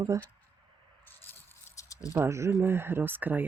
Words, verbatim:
Ważymy, rozkrajamy.